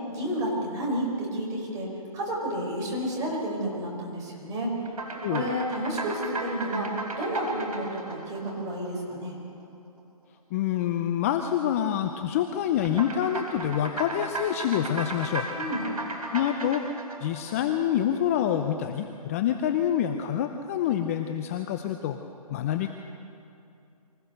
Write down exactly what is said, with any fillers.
銀河って何って聞いてきて、家族で一緒に調べてみたくなったんですよね。これ、楽しく続けるには、どんな方法とか計画がいいですかね？うーん、まずは図書館やインターネットで分かりやすい資料を探しましょう。うん。あと、実際に夜空を見たり、プラネタリウムや科学館のイベントに参加すると学び